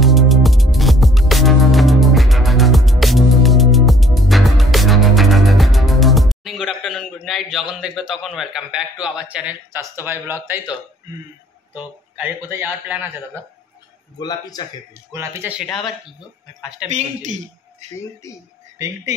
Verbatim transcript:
Good afternoon, good night, যখন দেখবে তখন welcome back to our channel স্বাস্থ্য ভাই ব্লগ, তাই তো? তো আজকে কোথায় যাওয়ার প্ল্যান আছে দাদা? গোলাপি চা খেতে। গোলাপি চা সেটা আবার কি গো? ফার্স্ট টাইম পিঙ্ক টি। পিঙ্ক টি পিঙ্ক টি